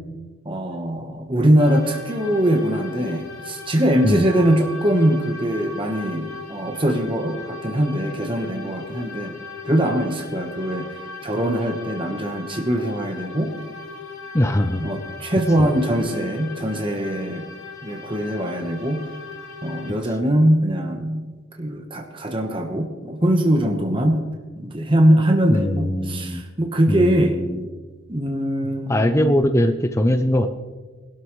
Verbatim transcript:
어, 우리나라 특유의 문화인데, 지금 엠지 네. 세대는 조금 그게 많이 어, 없어진 것 같긴 한데, 개선이 된 것 같긴 한데, 그래도 아마 있을 거야. 그 왜 결혼할 때 남자는 집을 해와야 되고, 어, 최소한 전세, 전세를 구해와야 되고, 어, 여자는 그냥 그 가, 가정가구, 혼수 정도만 이제 해, 하면 되고, 뭐 그게, 음, 알게 모르게 이렇게 정해진 것 같아요.